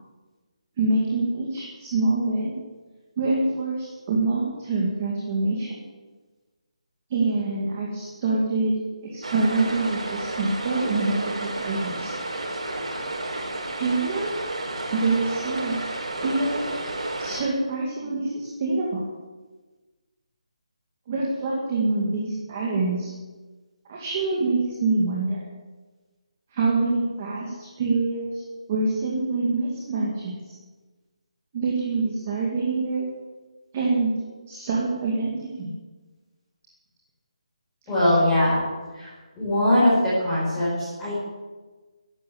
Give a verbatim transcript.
making each small win reinforce long-term transformation. And I've started experimenting with this method in multiple areas. And they seem, you know, surprisingly sustainable. Reflecting on these patterns actually makes me wonder how many past failures were simply mismatches between desired behavior and self identity. Well, yeah. One of the concepts I